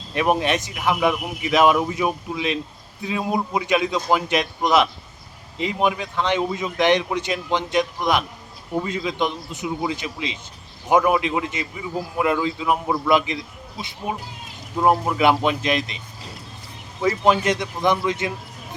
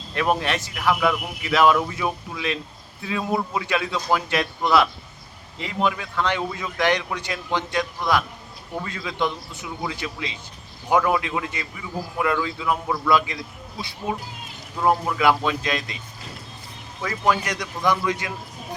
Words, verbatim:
এবং অ্যাসিড হামলার হুমকি দেওয়ার অভিযোগ তুললেন তৃণমূল পরিচালিত পঞ্চায়েত প্রধান। এই মর্মে থানায় অভিযোগ দায়ের করেছেন পঞ্চায়েত প্রধান। অভিযোগের তদন্ত শুরু করেছে পুলিশ। ঘটনাটি ঘটেছে বীরভূম মোড়ার ওই দু নম্বর ব্লকের কুশমুর দু নম্বর গ্রাম পঞ্চায়েতে। ওই পঞ্চায়েতের প্রধান রয়েছেন